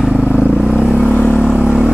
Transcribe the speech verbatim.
(no speech)